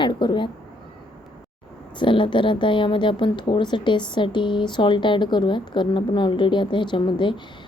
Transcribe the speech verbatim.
Add करूयात. चला तर आता यामध्ये आपण थोडंसं टेस्टसाठी सॉल्ट ॲड करूयात, कारण आपण ऑलरेडी आता ह्याच्यामध्ये